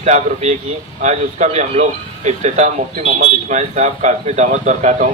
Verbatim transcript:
लाख रुपये की। आज उसका भी हम लोग इफ्तिताह मुफ्ती मोहम्मद इस्माइल साहब कासमी दामत बरकातहू